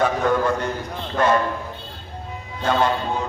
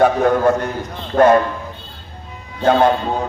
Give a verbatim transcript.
জাতীয়তাবাদী দল জামালপুর